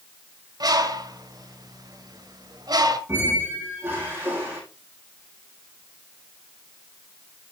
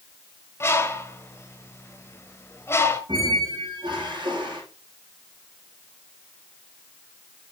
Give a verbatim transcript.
(no speech)